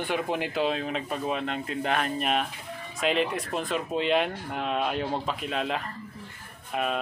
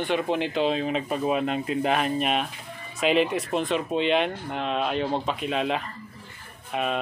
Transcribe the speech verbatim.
Sponsor po nito yung nagpagawa ng tindahan niya. Silent sponsor po yan na ayaw magpakilala. Uh,